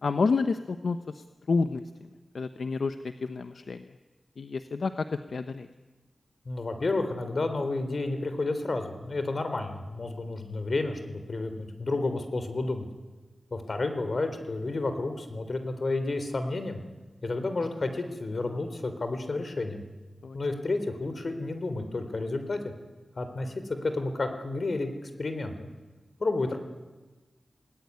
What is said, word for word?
А можно ли столкнуться с трудностями, когда тренируешь креативное мышление? И если да, как их преодолеть? Ну, во-первых, иногда новые идеи не приходят сразу, и это нормально. Мозгу нужно время, чтобы привыкнуть к другому способу думать. Во-вторых, бывает, что люди вокруг смотрят на твои идеи с сомнением, и тогда может хотеть вернуться к обычным решениям. Ну и Точно. в-третьих, лучше не думать только о результате, а относиться к этому как к игре или к эксперименту. Пробовать